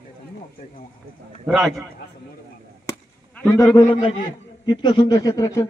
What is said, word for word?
राज सुंदर गोलंदाजी, तितकं सुंदर क्षेत्ररक्षण.